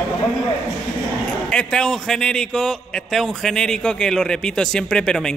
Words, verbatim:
Este es un genérico, este es un genérico que lo repito siempre, pero me encanta.